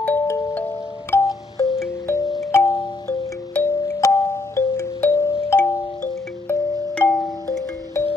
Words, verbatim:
(no speech)